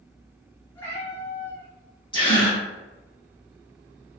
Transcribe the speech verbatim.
(no speech)